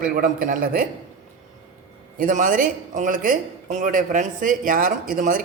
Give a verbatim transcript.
உடம்புக்கு நல்லது. இது மாதிரி உங்களுக்கு உங்களுடைய ஃப்ரெண்ட்ஸு யாரும் இது மாதிரி